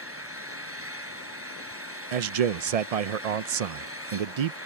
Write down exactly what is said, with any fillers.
As Jo sat by her aunt's side in the deep